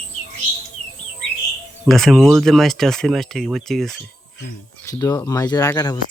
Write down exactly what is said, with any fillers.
গাছের মূল যে মাছটা আছে মাছটা পচে গেছে, শুধু মাছের আকার